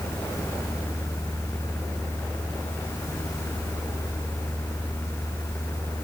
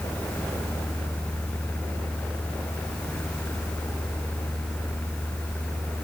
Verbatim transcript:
(no speech)